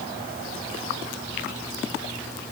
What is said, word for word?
(no speech)